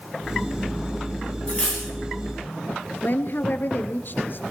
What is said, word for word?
When, however, they reached